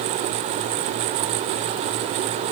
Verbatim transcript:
(no speech)